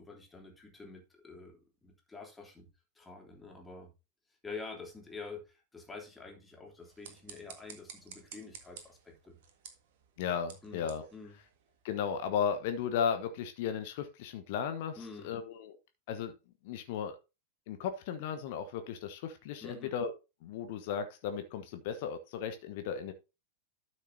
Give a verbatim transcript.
weil ich da 'ne Tüte mit äh, mit Glasflaschen trage, ne? Aber ja, ja, das sind eher das weiß ich eigentlich auch, das rede ich mir eher ein, das sind so Bequemlichkeitsaspekte. Ja, Mhm, ja. mhm. Genau, aber wenn du da wirklich dir 'nen schriftlichen Plan machst, Mhm. ähm, also nicht nur im Kopf den Plan, sondern auch wirklich das schriftlich Mhm. entweder wo du sagst, damit kommst du besser zurecht, entweder in 'ne